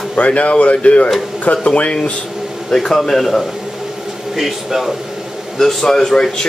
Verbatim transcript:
Right now what I do, I cut the wings. They come in a piece about this size right here.